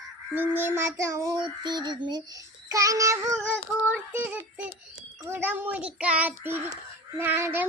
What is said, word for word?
നിന്നെ മാത്രം ഓർത്തിരുന്ന് കനവുകൾ കോർത്തിരുത്ത് കുടമുടി കാത്തിരി നാടൻ